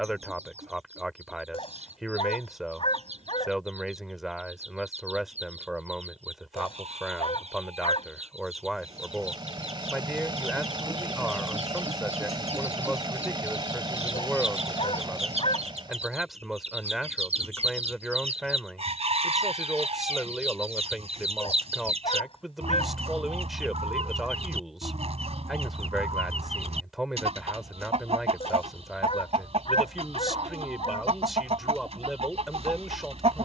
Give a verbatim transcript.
Other topics occupied us. He remained so, seldom raising his eyes, unless to rest them for a moment with a thoughtful frown upon the doctor, or his wife, or both. "My dear, you absolutely are, on some subjects, one of the most ridiculous persons in the world," returned her mother, "and perhaps the most unnatural to the claims of your own family." It trotted off slowly along a faintly marked cart track, with the beast following cheerfully at our heels. Agnes was very glad to see me, and told me that the house had not been like itself since I had left it. With a few springy bounds, she drew up level, and then shot past